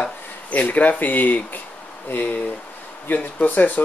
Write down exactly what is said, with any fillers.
el Graphic eh, Unit Processor